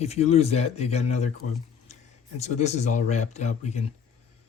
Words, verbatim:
if you lose that, they got another cord. And so this is all wrapped up. We can